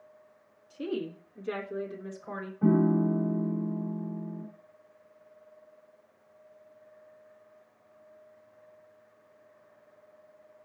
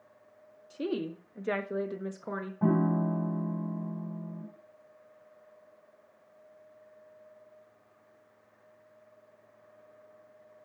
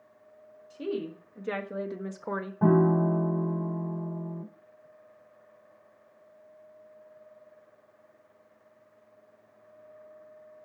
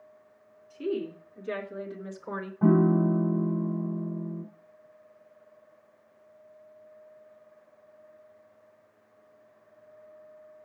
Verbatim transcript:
Tea, ejaculated Miss Corny.